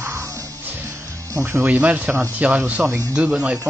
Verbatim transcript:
Donc je me voyais mal faire un tirage au sort avec deux bonnes réponses.